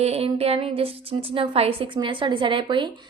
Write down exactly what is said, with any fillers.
ఏంటి అని జస్ట్ చిన్న చిన్న ఫైవ్ సిక్స్ మినిట్స్లో డిసైడ్ అయిపోయి